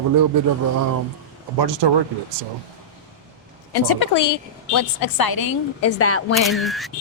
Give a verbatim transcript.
a little bit of a, um, a budget to work with, so. And typically, what's exciting is that when